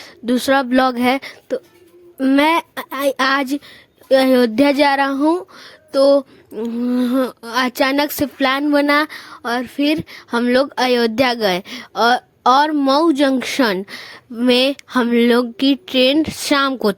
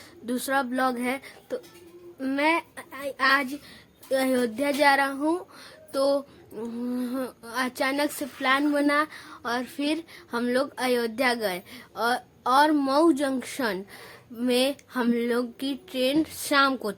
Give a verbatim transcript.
दूसरा ब्लॉग है। तो मैं आज अयोध्या जा रहा हूँ, तो अचानक से प्लान बना और फिर हम लोग अयोध्या गए और और मऊ जंक्शन में हम लोग की ट्रेन शाम को